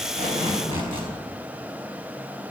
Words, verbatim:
(no speech)